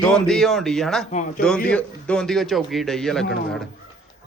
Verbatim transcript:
ਦੋਂਦੀ ਹੋਣੀ ਹੈ ਹਨਾ ਦੋਂਦੀ ਦੋਂਦੀ ਚੌਕੀ ਡਈ ਆ ਲੱਗਣ ਵੜ